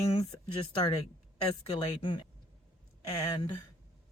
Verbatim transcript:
things just started escalating, and